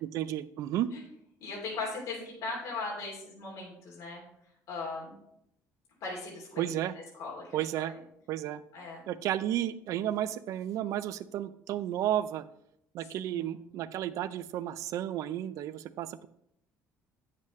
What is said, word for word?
Entendi. Uhum. E eu tenho quase certeza que tá atrelado a esses momentos, né, hã, parecidos com Pois esse da é, escola que eu te pois é, falei. pois é. É. É que ali, ainda mais ainda mais você estando tão nova, naquele naquela idade de formação ainda, aí você passa por